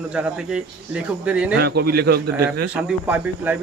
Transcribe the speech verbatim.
জায়গা থেকে লেখকদের এনে কবি লেখকদের শান্তিপুর পাবলিক লাইব্রেরি